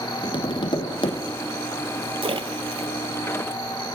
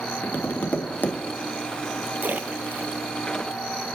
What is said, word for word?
(no speech)